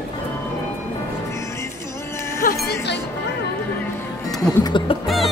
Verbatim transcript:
진짜 이거 도망가.